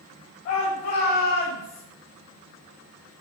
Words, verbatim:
Advance!